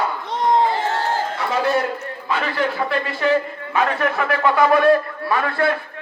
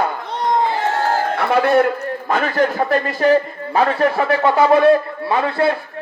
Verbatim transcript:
আমাদের মানুষের সাথে মিশে, মানুষের সাথে কথা বলে, মানুষের